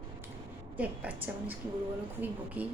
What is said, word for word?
দেখ বাচ্চা মানুষ কী বলবো বলো, খুবই বকি।